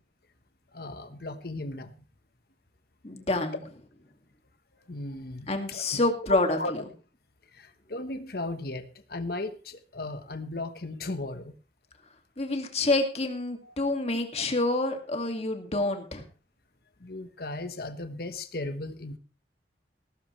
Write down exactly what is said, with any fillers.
Uh, blocking him now. Done. Hmm. I'm so proud of you. Don't be proud yet. I might uh, unblock him tomorrow. We will check in to make sure uh, you don't. You guys are the best terrible in.